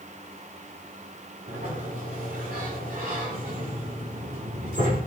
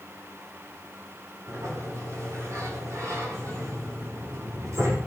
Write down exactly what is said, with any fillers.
(no speech)